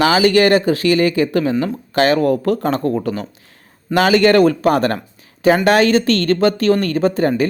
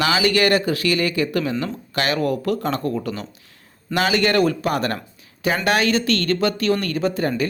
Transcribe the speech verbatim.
നാളികേര കൃഷിയിലേക്ക് എത്തുമെന്നും കയർ വകുപ്പ് കണക്കുകൂട്ടുന്നു. നാളികേര ഉൽപ്പാദനം രണ്ടായിരത്തി ഇരുപത്തി ഒന്ന് ഇരുപത്തിരണ്ടിൽ